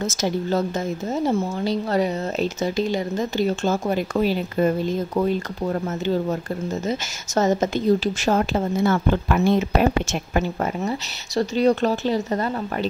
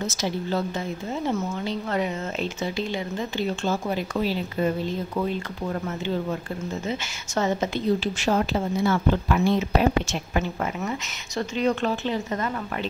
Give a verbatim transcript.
Study vlog தான் இது. நான் மார்னிங் ஒரு எயிட் தேர்ட்டிலேருந்து த்ரீ ஓ கிளாக் வரைக்கும் எனக்கு வெளியே கோயிலுக்கு போகிற மாதிரி ஒரு ஒர்க் இருந்தது. ஸோ அதை பற்றி யூடியூப் ஷார்ட்டில் வந்து நான் அப்லோட் பண்ணியிருப்பேன், போய் செக் பண்ணி பாருங்கள். ஸோ த்ரீ ஓ கிளாக்ல இருந்து தான் நான் படி